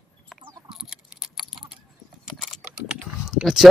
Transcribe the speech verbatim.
अच्छा